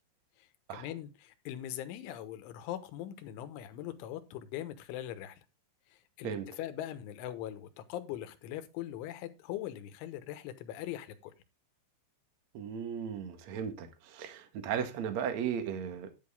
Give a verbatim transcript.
صح. كمان الميزانية أو الإرهاق ممكن إن هم يعملوا توتر جامد خلال الرحلة. فهمت. الاتفاق بقى من الأول وتقبل اختلاف كل واحد هو اللي بيخلي الرحلة تبقى أريح للكل. إمم، فهمتك. أنت عارف أنا بقى إيه، آآ